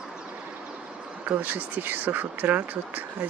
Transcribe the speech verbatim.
Около шести часов утра тут